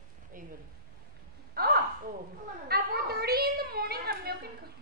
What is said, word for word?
Even. Oh! oh. At four thirty in the morning, I'm milking.